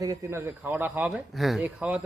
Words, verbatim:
থেকে তিন আসবে খাওয়াটা খাওয়াবে এই খাওয়াতে